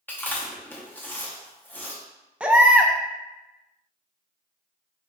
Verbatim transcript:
(no speech)